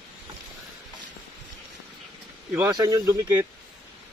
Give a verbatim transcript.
Iwasan yung dumikit.